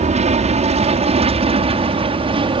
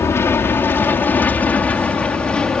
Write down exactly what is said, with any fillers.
(no speech)